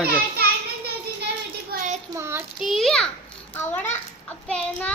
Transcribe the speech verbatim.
അവിടെ